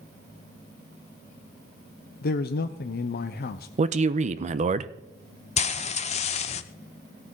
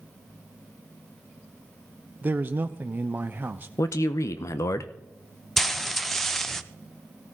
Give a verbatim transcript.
There is nothing in my house. What do you read, my lord?